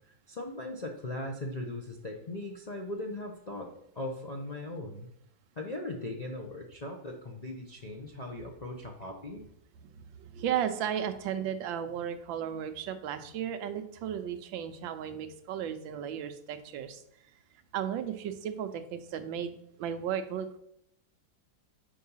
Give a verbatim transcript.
Sometimes a class introduces techniques I wouldn't have thought of on my own. Have you ever taken a workshop that completely changed how you approach a hobby? Yes, I attended a watercolor workshop last year and it totally changed how I mix colors and layers textures. I learned a few simple techniques that made my work look